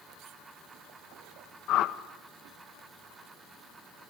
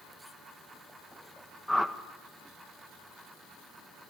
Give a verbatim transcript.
(no speech)